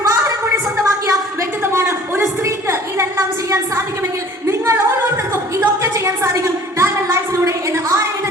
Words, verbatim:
വാഹനം കൂടി സ്വന്തമാക്കിയ വ്യക്തിത്വമാണ് ഒരു സ്ത്രീക്ക് ഇതെല്ലാം ചെയ്യാൻ സാധിക്കുമെങ്കിൽ നിങ്ങൾ ഓരോരുത്തർക്കും ഇതൊക്കെ ചെയ്യാൻ സാധിക്കും ഡയമണ്ട് ലൈഫിലൂടെ എന്ന് ആരെയും